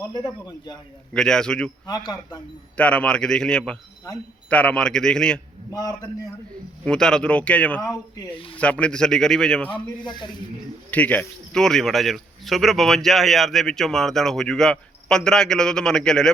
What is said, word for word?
ਬੋਲੇ ਦਾ ਬਵੰਜਾ ਹਜ਼ਾਰ ਗਜਾਇਸ਼ ਹੋ ਜੂ ਹਾਂ ਕਰ ਦਾਂਗੇ ਧਾਰਾ ਮਾਰ ਕੇ ਦੇਖ ਲਈ ਆਪਾਂ ਹਾਂ ਧਾਰਾ ਮਾਰ ਕੇ ਦੇਖ ਲਈਆਂ ਮਾਰ ਦਿੰਨੇ ਯਾਰ ਤੂੰ ਧਾਰਾ ਤੂੰ ਰੋਕਿਆ ਜਮਾ ਹਾਂ ਓਕੇ ਆ ਜੀ ਆਪਣੀ ਤਸੱਲੀ ਕਰੀ ਵੇ ਜਮਾ ਹਾਂ ਮੇਰੀ ਤਾਂ ਕਰੀ ਠੀਕ ਹੈ ਤੋਰ ਦੀ ਬੜਾ ਜਰ ਸੋ ਵੀਰੋ ਬਵੰਜਾ ਹਜ਼ਾਰ ਦੇ ਵਿੱਚੋਂ ਮਾਨਦਾਨ ਹੋ ਜੂਗਾ ਪੰਦਰਾਂ ਕਿਲੋ ਦੁੱਧ ਮੰਨ ਕੇ ਲੈ ਲਿਓ